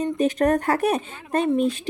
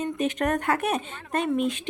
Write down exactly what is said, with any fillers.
তেষ্টাতে থাকে, তাই মিষ্টি